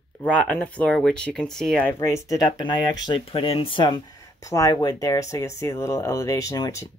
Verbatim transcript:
rot on the floor, which you can see I've raised it up, and I actually put in some plywood there, so you'll see a little elevation in which it